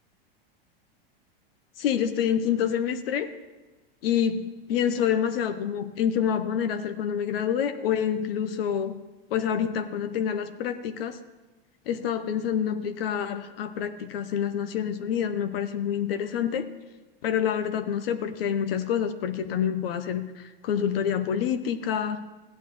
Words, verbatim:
Sí, yo estoy en quinto semestre y pienso demasiado como en qué me voy a poner a hacer cuando me gradúe o incluso pues ahorita cuando tenga las prácticas. He estado pensando en aplicar a prácticas en las Naciones Unidas, me parece muy interesante, pero la verdad no sé porque hay muchas cosas, porque también puedo hacer consultoría política,